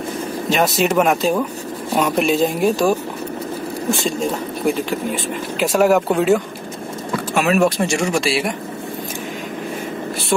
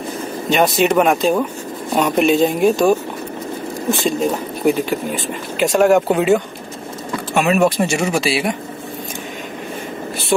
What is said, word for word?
जहाँ सीट बनाते हो वहाँ पे ले जाएंगे तो सिल देगा, कोई दिक्कत नहीं है उसमें। कैसा लगा आपको वीडियो कमेंट बॉक्स में ज़रूर बताइएगा।